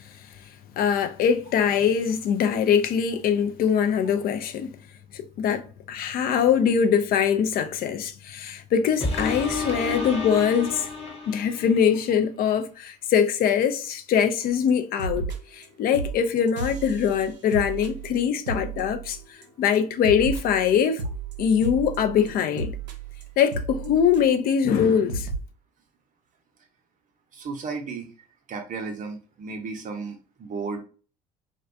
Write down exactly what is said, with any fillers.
Uh, it ties directly into another question, so that how do you define success? Because I swear the world's definition of success stresses me out. Like, if you're not run, running three startups by twenty-five, you are behind. Like, who made these rules? Society, capitalism, maybe some board